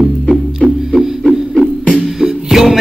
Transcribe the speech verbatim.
Yo,